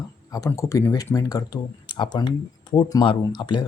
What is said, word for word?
आपण खूप इन्व्हेस्टमेंट करतो. आपण पोट मारून आपल्या